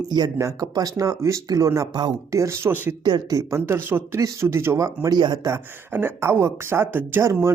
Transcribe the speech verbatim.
યાર્ડના કપાસના વીસ કિલોના ભાવ તેરસો સિત્તેરથી પંદરસો ત્રીસ સુધી જોવા મળ્યા હતા અને આવક સાત હજાર મણ